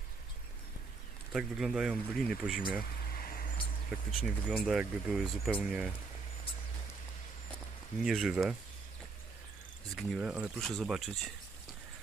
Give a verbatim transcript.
Tak wyglądają byliny po zimie. Praktycznie wygląda, jakby były zupełnie nieżywe, zgniłe, ale proszę zobaczyć,